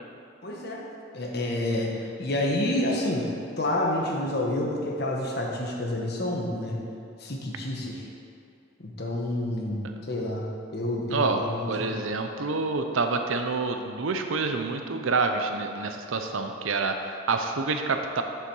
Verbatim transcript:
Pois é. É, é, e aí, assim, claramente resolveu, porque aquelas estatísticas ali são, né, fictícias. Então, sei lá, eu, eu Ó, por realmente. exemplo, tava tendo duas coisas muito graves ne- nessa situação, que era a fuga de capital